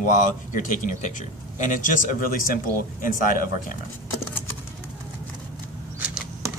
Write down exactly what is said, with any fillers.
while you're taking your picture. And it's just a really simple inside of our camera.